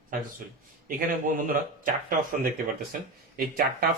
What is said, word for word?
Successfully. এখানে বন্ধুরা চারটা অপশন দেখতে পারতেছেন, এই চারটা